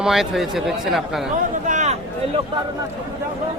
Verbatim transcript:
জমায়েত হয়েছে দেখছেন আপনারা।